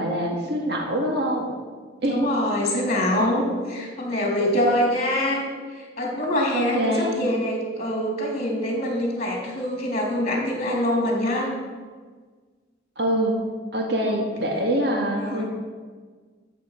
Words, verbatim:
là xương nậu, đúng hông? Đúng rồi, xương nậu, hôm nào về chơi nha. Ờ, đúng rồi, Ô hè này Hương sắp kê. về nè, ừ, có gì để mình liên lạc, Hương khi nào Hương rảnh thì cứ alo mình nha. Ừ, ô kê, OK, để, ờ, Hương rồi.